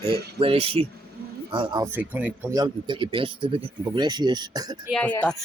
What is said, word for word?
Uh, where is she? Mm-hmm. I'll, I'll say, can I pull you out and get your birth certificate and go, where she is? Yeah, yeah. That's